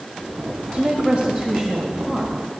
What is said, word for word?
To make restitution in part,